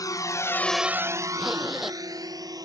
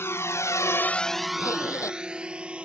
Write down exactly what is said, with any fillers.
(no speech)